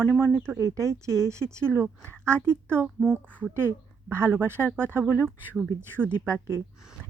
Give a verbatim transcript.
মনে মনে তো এটাই চেয়ে এসেছিল আদিত্য মুখ ফুটে ভালোবাসার কথা বলুক সুদীপাকে।